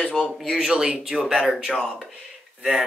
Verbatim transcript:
will usually do a better job than